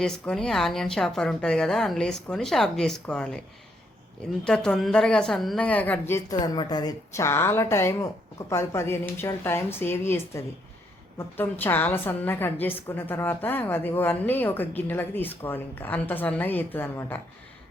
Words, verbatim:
చేసుకొని onion chopper ఉంటుంది కదా అందులో వేసుకొని చాప్ చేసుకోవాలి. ఎంత తొందరగా సన్నగా కట్ చేస్తుంది అనమాట. అది చాలా టైము, ఒక పది పదిహేను నిమిషాలు టైం సేవ్ చేస్తుంది. మొత్తం చాలా సన్నగా కట్ చేసుకున్న తర్వాత అది అన్నీ ఒక గిన్నెలోకి తీసుకోవాలి. ఇంకా అంత సన్నగా చేస్తుంది అనమాట.